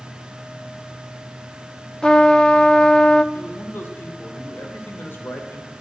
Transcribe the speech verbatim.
To remove those people, do everything that is right